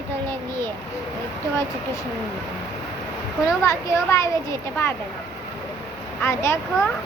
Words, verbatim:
হোটেলে গিয়ে তোমার ছোট শুনুন কোনো কেউ বাইরে যেতে পারবে না। আর দেখো